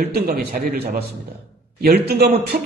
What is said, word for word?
열등감이 자리를 잡았습니다. 열등감은 투